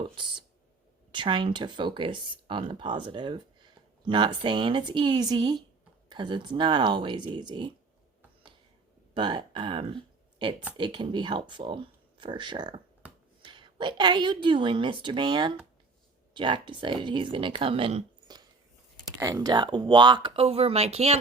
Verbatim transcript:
trying to focus on the positive. Not saying it's easy, because it's not always easy, but um, it's it can be helpful for sure. What are you doing, Mister Man? Jack decided he's gonna come and and uh, walk over my candle.